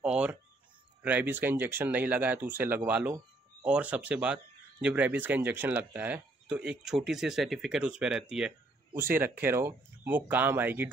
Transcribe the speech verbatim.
और रेबीज़ का इंजेक्शन नहीं लगा है तो उसे लगवा लो। और सबसे बात, जब रेबीज़ का इंजेक्शन लगता है तो एक छोटी सी सर्टिफिकेट उस पर रहती है, उसे रखे रहो, वो काम आएगी।